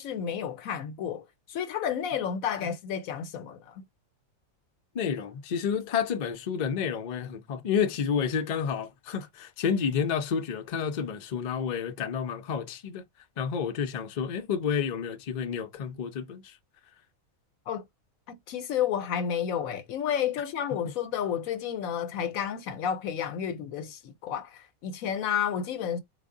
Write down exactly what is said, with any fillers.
是没有看过，所以它的内容大概是在讲什么呢？内容其实他这本书的内容我也很好，因为其实我也是刚好前几天到书局看到这本书，然后我也感到蛮好奇的，然后我就想说，哎，会不会有没有机会你有看过这本书？哦，其实我还没有哎，因为就像我说的，我最近呢才刚想要培养阅读的习惯。以前呢、啊，我基本